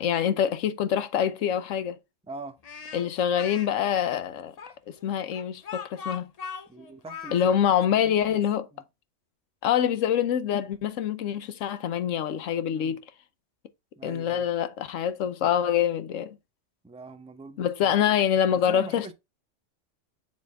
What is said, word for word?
يعني انت اكيد كنت رحت اي تي او حاجة. اه. اللي شغالين بقى اسمها ايه، مش فاكرة اسمها. تحت اللي هم الريسبشن عمال يعني، اللي هو اه اللي بيسألوا الناس ده مثلا ممكن يمشوا الساعة تمانية ولا حاجة بالليل. لا ايوه ايوه. لا لا، حياتهم صعبة جامد يعني. لا هم دول بس بس انا يعني لما بس انا ما جربت بحبش.